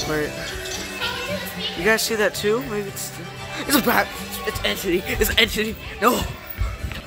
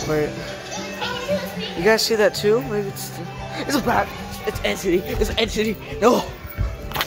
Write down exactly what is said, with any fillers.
Wait. You guys see that too? Maybe it's it's a bat. It's Entity. It's Entity. No.